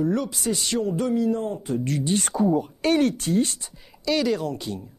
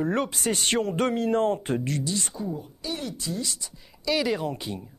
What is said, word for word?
l'obsession dominante du discours élitiste et des rankings.